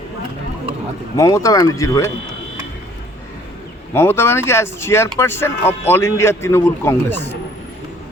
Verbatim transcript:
মমতা ব্যানার্জির হয়ে। Mamata Banerjee as chairperson of all India Trinamool Congress